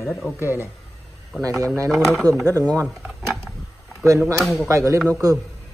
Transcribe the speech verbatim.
rất ok này. Con này thì hôm nay nấu nấu cơm rất là ngon. Quên lúc nãy không có quay clip nấu cơm.